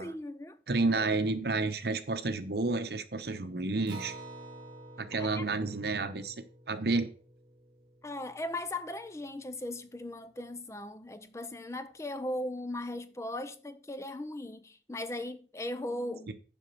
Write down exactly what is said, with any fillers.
treinar ele para as respostas boas, respostas ruins, aquela análise, né, A B C, A B. É, é mais abrangente assim, esse tipo de manutenção. É tipo assim, não é porque errou uma resposta que ele é ruim, mas aí errou Sim.